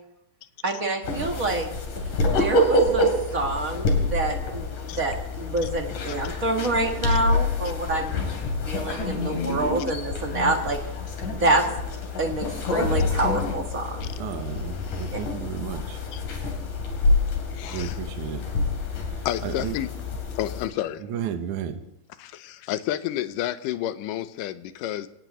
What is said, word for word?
I mean, I feel like there was a song that that was an anthem right now for what I'm feeling in the world and this and that. Like, that's an extremely powerful song. Oh, thank you very much. Really appreciate it. I second. Oh, I'm sorry. Go ahead. Go ahead. I second exactly what Mo said, because